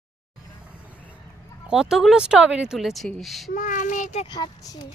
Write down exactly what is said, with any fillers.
কতগুলো স্ট্রবেরি তুলেছিস? মা আমি এটা খাচ্ছি।